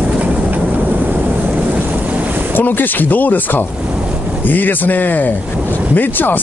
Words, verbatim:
この景色どうですか？いいですね。めっちゃ